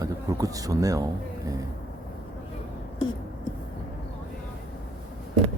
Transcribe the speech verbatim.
아주 불꽃이 좋네요. 예.